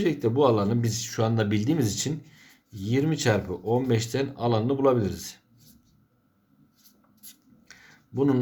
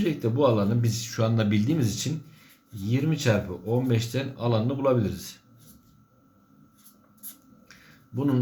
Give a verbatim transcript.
Öncelikle bu alanı biz şu anda bildiğimiz için yirmi çarpı on beşten alanını bulabiliriz. Bunun